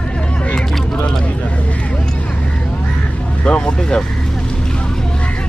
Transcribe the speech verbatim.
पूरा लगी जाता है। थोड़ा मोटे साहब